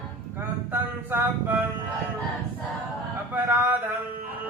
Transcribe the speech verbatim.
कृतं सपं अपराधं